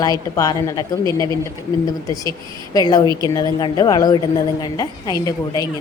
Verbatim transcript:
ായിട്ട് പാറി നടക്കും. പിന്നെ ബിന്ദു ബിന്ദു മുത്തശ്ശി വെള്ളം ഒഴിക്കുന്നതും കണ്ട് വളം ഇടുന്നതും കണ്ട് അതിൻ്റെ കൂടെ ഇങ്ങനെ